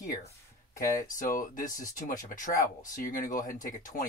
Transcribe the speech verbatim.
here. Okay, so this is too much of a travel. So you're going to go ahead and take a twenty